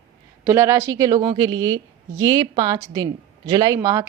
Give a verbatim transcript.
तुला राशि के लोगों के लिए ये पाँच दिन जुलाई माह